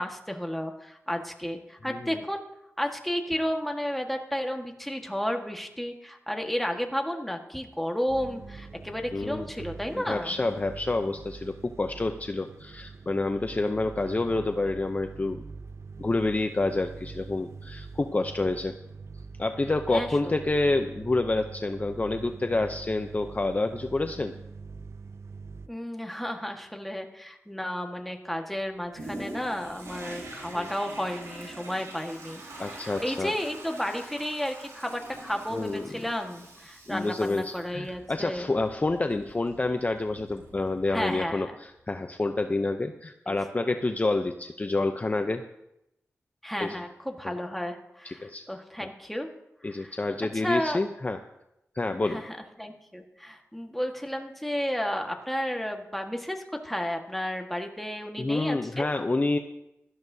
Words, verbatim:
আসতে হলো আজকে। আর হুম। দেখুন আজকে কিরম মানে ওয়েদারটা এরম বিচ্ছিরি ঝড় বৃষ্টি। আর এর আগে ভাবুন না কি গরম, একেবারে হুম। কিরম ছিল তাই না? ভ্যাবসা ভ্যাবসা অবস্থা ছিল, খুব কষ্ট হচ্ছিল। মানে আমি তো সেরকম ভাবে কাজেও বেরোতে পারিনি, আমার একটু ঘুরে বেরিয়ে কাজ আর কি, সেরকম খুব কষ্ট হয়েছে। আপনি তো হ্যাঁ কখন সত্যি। থেকে ঘুরে বেড়াচ্ছেন, কারণ কি অনেক দূর থেকে আসছেন, তো খাওয়া দাওয়া কিছু করেছেন? উম, আসলে না, মানে কাজের মাঝখানে না আমার খাওয়াটাও হয়নি, সময় পাইনি। আচ্ছা এই আচ্ছা। যে এই তো বাড়ি ফিরেই আর কি খাবারটা খাবো হুম। ভেবেছিলাম, রান্না বুঝতে বান্না পেরেছি। করাই আছে। আচ্ছা, ফো- আহ, ফোনটা দিন, ফোনটা আমি চার্জে বসাতে আহ, দেওয়া হ্যাঁ হয়নি হ্যাঁ এখনো। হ্যাঁ। হ্যাঁ হ্যাঁ, ফোনটা দিন আগে। আর প্লিজ। আপনাকে একটু জল দিচ্ছি, একটু জল খান আগে। হ্যাঁ এই যে। হ্যাঁ, খুব হ্যাঁ, ভালো হয়। ঠিক আছে। ও হ্যাঁ, থ্যাংক ইউ। এই যে চার্জে দিয়ে আচ্ছা। দিয়েছি। হ্যাঁ। হ্যাঁ বলুন। হ্যাঁ হ্যাঁ থ্যাংক ইউ। বলছিলাম যে আহ, আপনার বা মিসেস কোথায়, আপনার বাড়িতে উনি নেই হুম। আজকে? হ্যাঁ উনি